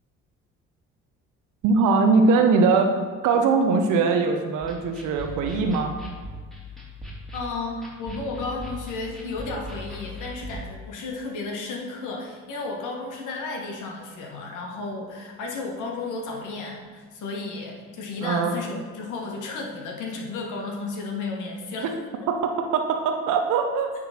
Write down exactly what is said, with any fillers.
你好，你跟你的高中同学有什么就是回忆吗？嗯，我跟我高中同学有点儿回忆，但是感觉不是特别的深刻，因为我高中是在外地上的学嘛，然后而且我高中有早恋，所以就是一旦分手嗯，之后，就彻底的跟整个高中同学都没有联系了。